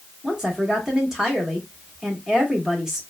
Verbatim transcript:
Once I forgot them entirely, and everybody